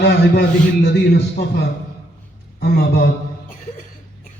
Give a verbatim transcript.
عباده الذين اصطفى أما بعد